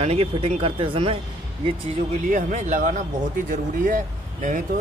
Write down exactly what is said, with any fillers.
यानी कि फिटिंग करते समय ये चीज़ों के लिए हमें लगाना बहुत ही ज़रूरी है, नहीं तो